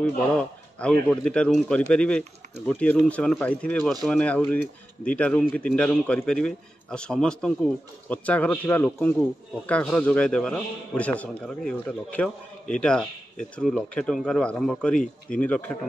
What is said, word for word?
बड़ आउ गोटे दुटा रूम करें गोटे रूम से पाई बर्तमान आउ दुटा रूम कि तीन रूम करें आ समस्त को कच्चा घर थिबा लोक पक्का घर जोगाई देवार ओडिशा सरकार ये गोटे लक्ष्य यहाँ एथरू लक्षे टंकार आरंभ करी तीन लक्ष